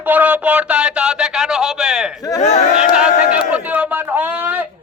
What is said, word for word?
বড় পর্দায় তা দেখানো হবে। এটা থেকে প্রতীয়মান হয়